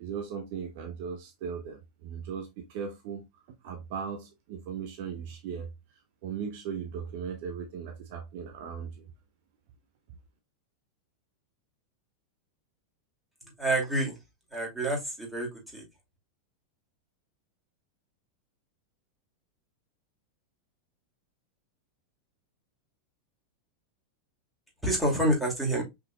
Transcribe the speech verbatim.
It's just something you can just tell them. You know, just be careful about information you share, but make sure you document everything that is happening around you. I agree. I agree. That's a very good take. Please confirm you can still hear me.